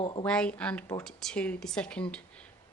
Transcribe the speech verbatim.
away and brought it to the second